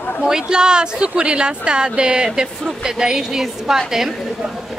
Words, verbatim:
Mă uit la sucurile astea de, de fructe de aici din spate.